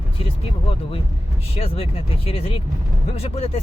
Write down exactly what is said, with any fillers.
через півгоду ви ще звикнете, через рік ви вже будете